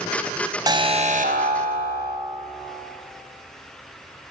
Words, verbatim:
(no speech)